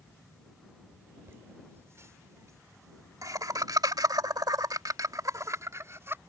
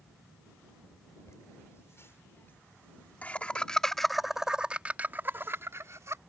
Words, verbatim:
(no speech)